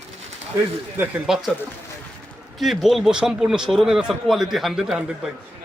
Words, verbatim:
এই যে দেখেন বাচ্চাদের কি বলবো, সম্পূর্ণ শোরুমে বেচার কোয়ালিটি হান্ড্রেডে হান্ড্রেড ভাই।